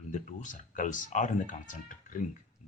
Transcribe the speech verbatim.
in the two circles or in the concentric ring.